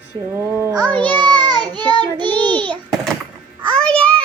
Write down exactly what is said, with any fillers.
Sure. Oh yeah, Daddy. Oh yeah.